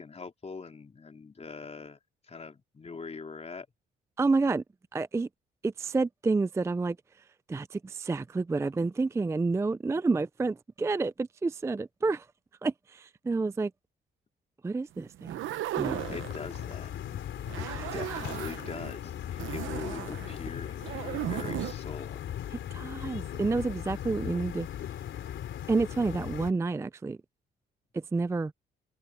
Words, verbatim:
and helpful and and, uh, kind of knew where you were at? Oh my god. I he it said things that I'm like, "That's exactly what I've been thinking, and no none of my friends get it, but you said it perfectly." And I was like, "What is this thing?" It does that. It definitely does. It will appear into your very soul. It does. It knows exactly what you need to and it's funny, that one night, actually, it's never